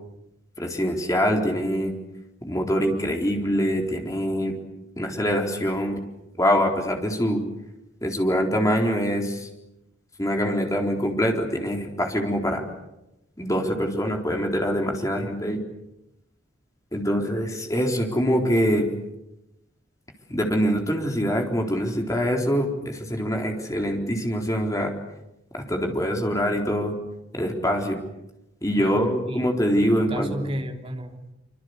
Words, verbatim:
presidencial, tiene un motor increíble, tiene una aceleración, wow, a pesar de su, de su gran tamaño, es, es una camioneta muy completa, tiene espacio como para doce personas, puede meter a demasiada gente ahí. Entonces, eso es como que, dependiendo de tus necesidades, como tú necesitas eso, esa sería una excelentísima opción, o sea, hasta te puede sobrar y todo el espacio. Y yo, como Y te digo, en en caso cuanto... que, bueno,